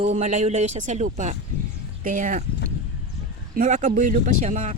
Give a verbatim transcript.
So, malayo-layo siya sa lupa. Kaya, makakabuelo pa siya,